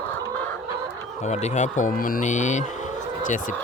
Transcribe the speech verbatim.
สวัสดีครับผมวันนี้เจ็ดสิบ